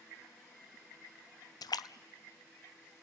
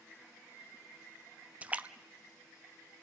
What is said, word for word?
(no speech)